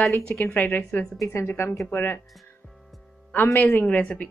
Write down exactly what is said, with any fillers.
garlic chicken fried rice recipe செஞ்சு காமிக்க போறேன். Amazing recipe.